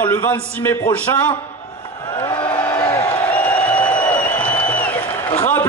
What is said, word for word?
Le vingt-six mai prochain. Rappelez